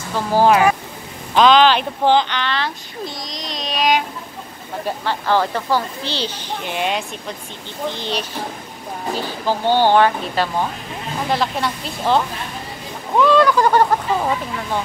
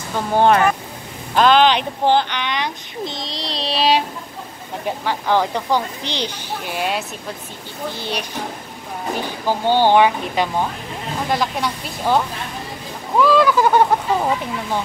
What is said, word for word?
For more. Ah, ito po ang shrimp. Mag mag oh, ito pong fish. Yes, Seafood City fish. Fish for more. Kita mo? Oh, lalaki ng fish, oh. Oh, naku, naku, naku, naku. Tingnan mo.